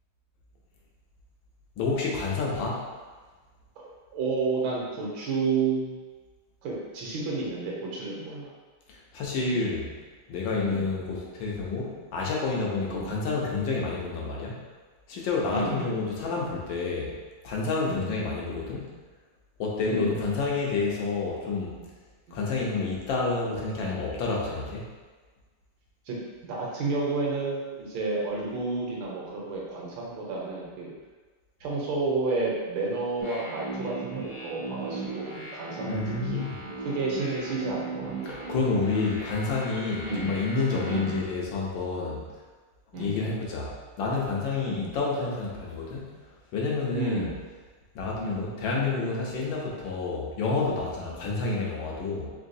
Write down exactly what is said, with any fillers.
너 혹시 관상 봐? 어, 난 건축, 그 지식은 있는데 건축은 몰라. 사실 내가 있는 곳 같은 경우 아시아권이다 보니까 관상을 굉장히 많이 본단 말이야. 실제로 나 같은 음, 경우도 사람 볼 때 관상을 굉장히 많이 보거든. 어때? 너도 음. 관상에 대해서 좀 관상이 그럼 있다고 생각해? 아니면 없다라고 생각해? 이제 나 같은 경우에는 이제 얼굴이나 뭐 그런 거에 관상보다는 그 평소에 매너와 말투 같은 거를 더 봐가지고 관상은 특히 음. 크게 신경 쓰지 않는 것 같아. 그럼 우리 관상이 음, 정말 있는지 음, 없는지에 대해서 한번 음, 얘기를 해보자. 나는 관상이 있다고 생각하는 편이거든. 왜냐면은 음, 나 같은 경우 대한민국은 사실 옛날부터 영화도 나왔잖아. 관상이라는 영화도.